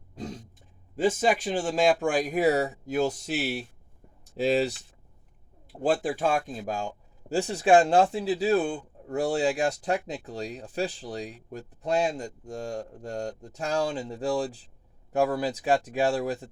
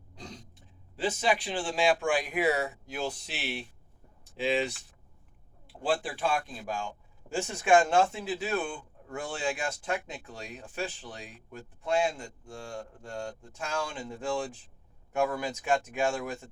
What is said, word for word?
This section of the map right here, you'll see, is what they're talking about. This has got nothing to do, really, I guess, technically, officially, with the plan that the, the, the town and the village governments got together with at